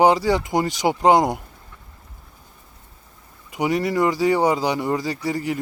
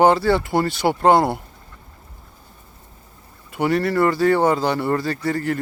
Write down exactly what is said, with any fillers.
Vardı ya Tony Soprano. Tony'nin ördeği vardı, hani ördekleri geliyor.